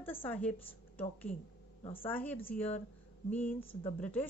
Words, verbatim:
the Sahibs talking. Now Sahibs here means the British